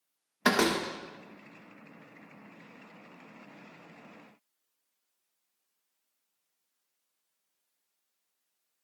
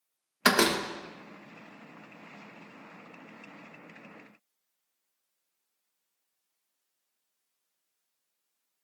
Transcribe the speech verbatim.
(no speech)